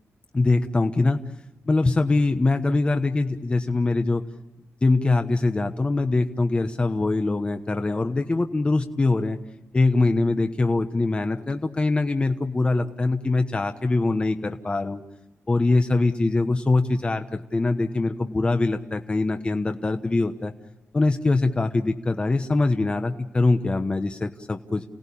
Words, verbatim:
देखता हूँ कि ना मतलब सभी मैं कभी-कभार देखिए ज जैसे मैं मेरे जो जिम के आगे से जाता हूँ ना, मैं देखता हूँ कि यार सब वही लोग हैं, कर रहे हैं और देखिए वो तंदुरुस्त भी हो रहे हैं। एक महीने में देखिए वो इतनी मेहनत कर रहे हैं, तो कहीं न कहीं मेरे को बुरा लगता है ना कि मैं चाह के भी वो नहीं कर पा रहा हूँ। और ये सभी चीज़ों को सोच-विचार करते ना देखिए मेरे को बुरा भी लगता है, कहीं न कहीं अंदर दर्द भी होता है। तो ना इसकी वजह से काफ़ी दिक्कत आ रही है, समझ भी नहीं आ रहा कि करूँ क्या मैं जिससे सब कुछ